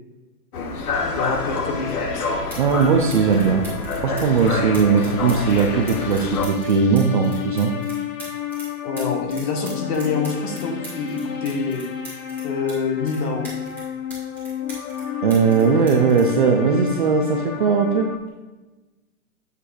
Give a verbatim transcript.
Non, moi aussi j'aime bien. Franchement, moi aussi, le film, c'est la plus de classique depuis longtemps, tu sais. Ouais, on a vu la sortie dernièrement, je sais pas si t'as écouté euh, Ninao. Euh, ouais, ouais, ça, vas-y, ça, ça fait quoi un peu?